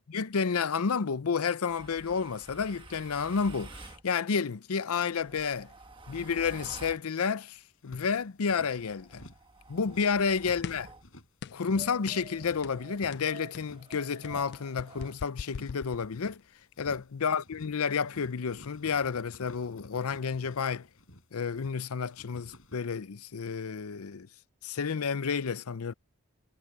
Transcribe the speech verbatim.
Yüklenilen anlam bu. Bu her zaman böyle olmasa da yüklenilen anlam bu. Yani diyelim ki A ile B birbirlerini sevdiler ve bir araya geldiler. Bu bir araya gelme kurumsal bir şekilde de olabilir. Yani devletin gözetimi altında kurumsal bir şekilde de olabilir. Ya da bazı ünlüler yapıyor biliyorsunuz. Bir arada mesela bu Orhan Gencebay e, ünlü sanatçımız böyle e, Sevim Emre ile sanıyorum.